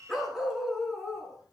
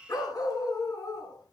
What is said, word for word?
(no speech)